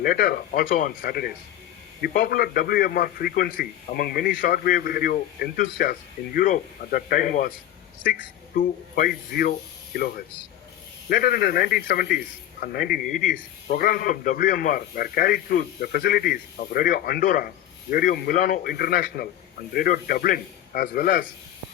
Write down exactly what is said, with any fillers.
Later, also on Saturdays. The popular W M R frequency among many shortwave radio enthusiasts in Europe at that time was six two five zero kilohertz. Later in the nineteen seventies and nineteen eighties, programs from W M R were carried through the facilities of Radio Andorra, Radio Milano International and Radio Dublin, as well as